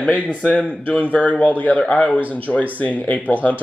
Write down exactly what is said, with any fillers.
Made in Sin doing very well together. I always enjoy seeing April Hunter